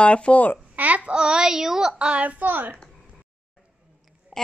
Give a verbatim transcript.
R four. F O U R four.